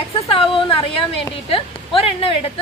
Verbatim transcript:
success ആവുമോ എന്ന് അറിയാൻ വേണ്ടിയിട്ട് ഒരെണ്ണം എടുത്ത്